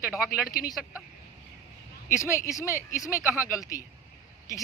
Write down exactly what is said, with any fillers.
ढाक लड़ क्यों नहीं सकता? इसमें इसमें इसमें कहाँ गलती है?